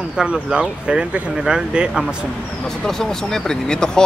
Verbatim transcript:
Juan Carlos Lau, gerente general de Amazon. Nosotros somos un emprendimiento joven.